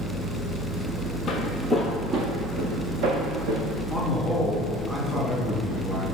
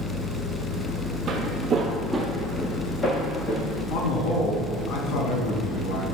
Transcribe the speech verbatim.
On the whole, I thought it would be right.